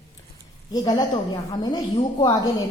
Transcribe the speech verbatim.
ये गलत हो गया, हमें ना यू को आगे लेना